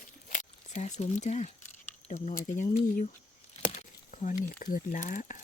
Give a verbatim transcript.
สะสมจ้าดอกน้อยก็ยังมีอยู่คอนนี่เกิดละ